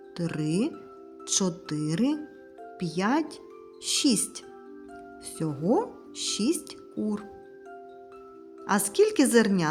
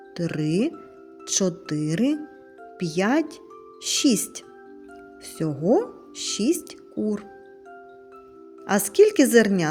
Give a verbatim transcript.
три, чотири, п'ять, шість. Всього шість кур. А скільки зернят?